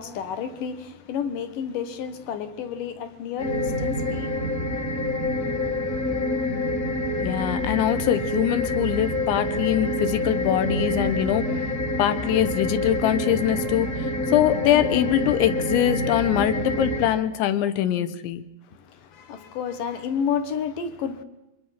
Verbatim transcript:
directly, you know, making decisions collectively at near instant speed. Yeah, and also humans who live partly in physical bodies and you know partly as digital consciousness too, so they are able to exist on multiple planets simultaneously. Of course, and immortality could